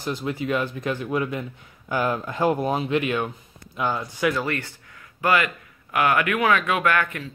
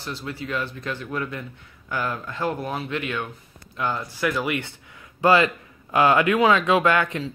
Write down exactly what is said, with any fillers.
with you guys because it would have been uh, a hell of a long video, uh, to say the least. But uh, I do want to go back and